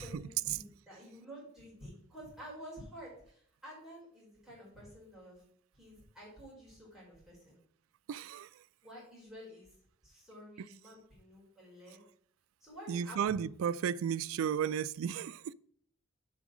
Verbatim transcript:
very easily that you will not do it because I was hurt. Adnan is the kind of person of he's I told you so kind of person. Why Israel is sorry, mabinu pele. So when it You found the happens, perfect mixture, honestly.